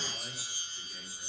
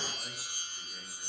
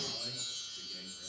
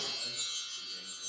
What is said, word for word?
Live.